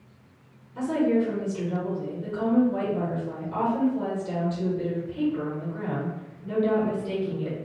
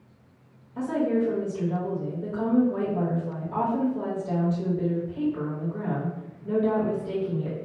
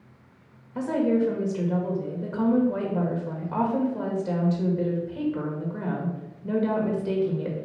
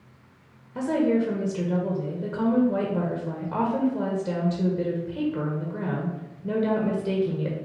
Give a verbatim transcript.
As I hear from Mister Doubleday, the common white butterfly often flies down to a bit of paper on the ground, no doubt mistaking it